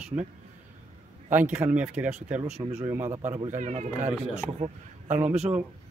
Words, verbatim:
Αν και είχαν μια ευκαιρία στο τέλος, νομίζω η ομάδα πάρα πολύ καλή να δοκάρει και το στόχο. Αλλά νομίζω